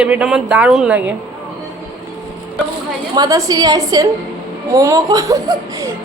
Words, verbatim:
এটা আমার দারুণ লাগে। মাতাশ্রী আসছেন মোমো